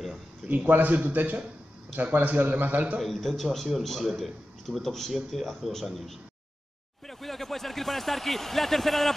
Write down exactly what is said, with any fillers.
¿Y cuál ha sido tu techo? O sea, ¿cuál ha sido el más alto? El techo ha sido el siete. Estuve top siete hace dos años. Pero cuidado que puede ser kill para Starkey. La tercera de la